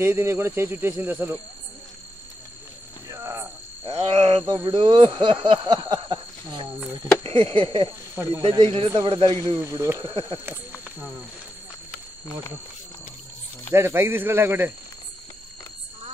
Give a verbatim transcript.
ఏది కూడా చేయి చుట్టేసింది అసలు తమ్ముడు ఇంత చేసిన తమ్ముడు దానికి నువ్వు ఇప్పుడు పైకి తీసుకెళ్ళి లేకుంటే